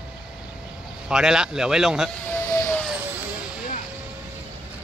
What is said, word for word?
พอได้ละเหลือไว้ลงเถอะ